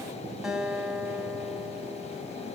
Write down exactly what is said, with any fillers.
(no speech)